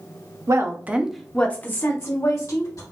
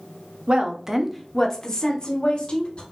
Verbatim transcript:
Well, then, what's the sense in wasting